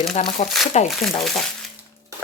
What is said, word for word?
കാരണം കുറച്ച് ടൈറ്റ് ഉണ്ടാവും കേട്ടോ.